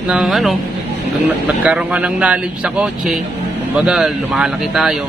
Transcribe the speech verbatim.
ng ano, nagkaroon ka ng knowledge sa kotse, kumbaga lumalaki tayo.